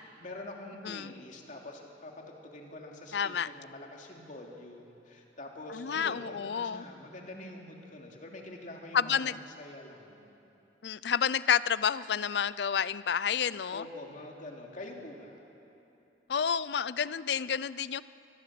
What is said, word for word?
Meron akong Hmm. playlist tapos papatugtugin ko lang sa Tama. speaker na malakas yung volume. Tapos Ah, ayun okay na oo. siya, maganda na yung mood ko nun. Siguro makikinig lang ako yung mga Habang nag masasaya lang. Hmm, habang nagtatrabaho ka ng mga gawaing bahay ano? Opo, mga gano'n. Kayo po ba? Oo, ma gano'n din, gano'n din yung